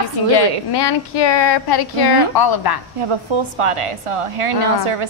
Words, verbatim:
Absolutely. You can get manicure, pedicure, mm-hmm. all of that. You have a full spa day, so hair and nail uh, service